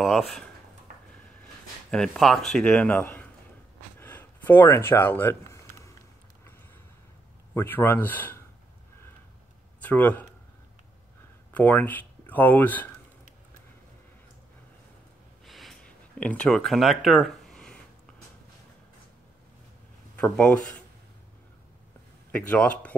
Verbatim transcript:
off and epoxied in a four inch outlet, which runs through a four inch hose into a connector for both exhaust ports.